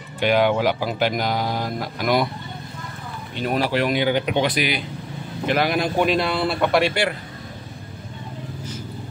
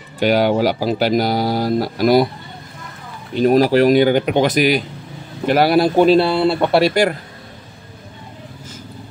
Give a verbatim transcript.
Kaya wala pang time na, na ano, inuuna ko yung nire-repair ko kasi kailangan ng kunin ng nagpapa-repair.